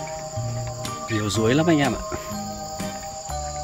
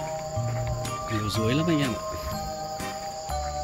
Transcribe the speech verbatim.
Nhiều ruồi lắm anh em ạ.